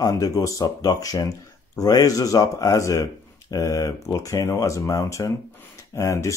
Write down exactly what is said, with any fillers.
undergoes subduction, raises up as a uh, volcano, as a mountain, and this